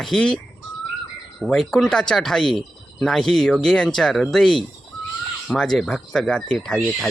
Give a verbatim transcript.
ही वैकुंठाच्या ठाई, नाही योगी यांच्या हृदयी, माझे भक्त गाती ठाई ठाई.